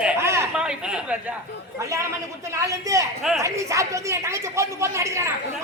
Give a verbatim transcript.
கல்யாணம் பண்ணி கொடுத்த நாள்ல இருந்து தண்ணி சாப்பிட்டு வந்து என் தங்கச்சி போட்டு போட்டு அடிக்கிறான்.